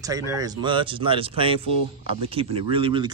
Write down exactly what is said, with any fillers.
Tightener as much. It's not as painful. I've been keeping it really, really